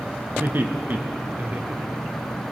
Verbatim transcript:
(no speech)